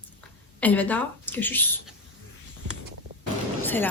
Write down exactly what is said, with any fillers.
Elveda. Görüşürüz. Selam.